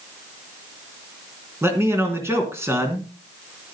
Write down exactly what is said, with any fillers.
Let me in on the joke, son.